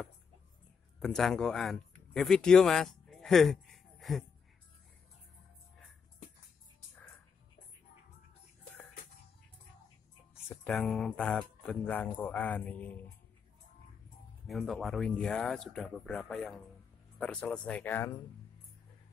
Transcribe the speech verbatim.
pencangkokan. Ya video mas. Sedang tahap pencangkokan ini. Ini untuk Waru India sudah beberapa yang terselesaikan.